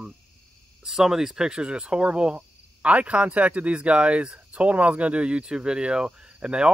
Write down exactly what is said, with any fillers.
Some of these pictures are just horrible. I contacted these guys, told them I was going to do a YouTube video, and they all